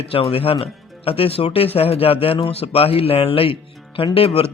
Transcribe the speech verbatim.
ਵਿੱਚ ਆਉਂਦੇ ਹਨ ਅਤੇ ਛੋਟੇ ਸਾਹਿਬਜ਼ਾਦਿਆਂ ਨੂੰ ਸਿਪਾਹੀ ਲੈਣ ਲਈ ਠੰਡੇ ਬੁਰਜ